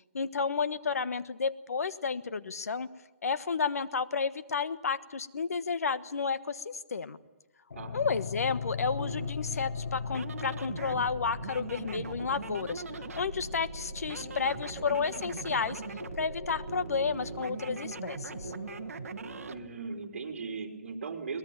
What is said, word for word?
Então, o monitoramento depois da introdução é fundamental para evitar impactos indesejados no ecossistema. Um Ah, exemplo é o uso de insetos para controlar o ácaro vermelho em lavouras, onde os testes prévios foram essenciais para evitar problemas com outras espécies. hum, entendi. Então, mesmo